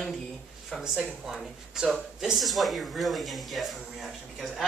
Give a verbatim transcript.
ninety from the second quantity. So this is what you're really going to get from the reaction, because